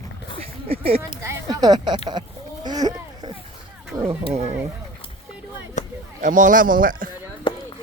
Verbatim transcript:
มั่นใจครับโอ้โหมองละมองละ